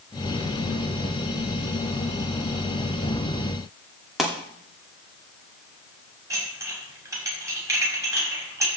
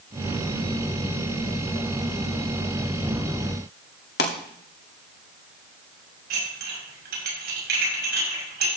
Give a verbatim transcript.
(no speech)